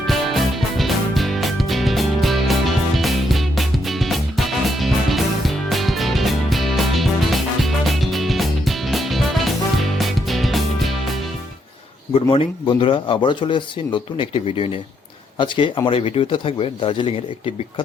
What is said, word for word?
Good morning বন্ধুরা, আবারও চলে এসেছি নতুন একটি ভিডিও নিয়ে। আজকে আমার এই ভিডিওতে থাকবে দার্জিলিংয়ের একটি বিখ্যাত